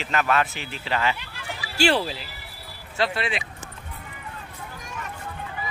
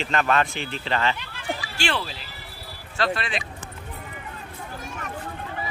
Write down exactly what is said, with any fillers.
कितना बाहर से ही दिख रहा है। की हो गए सब थोड़े देख